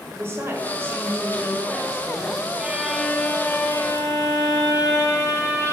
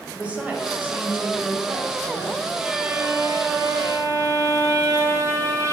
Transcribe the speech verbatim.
The site seems to be